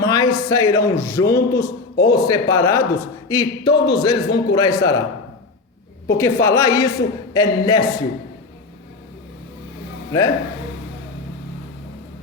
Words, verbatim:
mais sairão juntos ou separados, e todos eles vão curar e sarar. Porque falar isso é nécio, né?